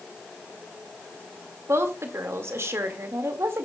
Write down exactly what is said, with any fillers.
Both the girls assured her that it was a